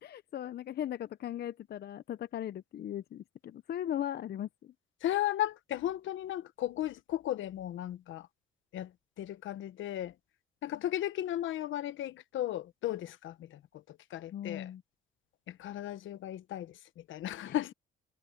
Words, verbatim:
そう、なんか変なこと考えてたら叩かれるっていうイメージでしたけど、そういうのはあります？それはなくて、本当になんかここ、ここでもうなんかやってる感じで、なんか時々名前呼ばれていくと、どうですかみたいなこと聞かれて、いや体中が痛いですみたいな話